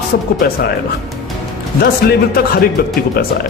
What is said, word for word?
सबको पैसा आएगा, दस लेवल तक हर एक व्यक्ति को पैसा आएगा।